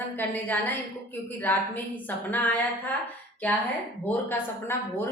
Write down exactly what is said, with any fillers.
करने जाना है इनको, क्योंकि रात में ही सपना आया था। क्या है? भोर का सपना। भोर